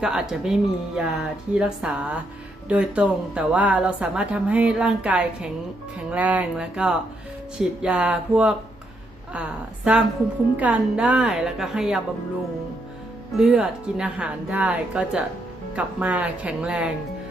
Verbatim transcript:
ก็อาจจะไม่มียาที่รักษาโดยตรงแต่ว่าเราสามารถทำให้ร่างกายแข็งแข็งแรงแล้วก็ฉีดยาพวกสร้างภูมิคุ้มกันได้แล้วก็ให้ยาบำรุงเลือดกินอาหารได้ก็จะกลับมาแข็งแรง